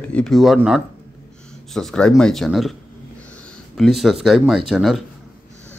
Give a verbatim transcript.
If you are not subscribe my channel, please subscribe my channel